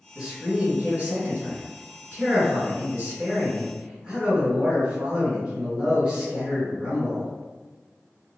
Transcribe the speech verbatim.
The scream came a second time, terrifying and despairing, and out over the water following it came a low, scattered rumble.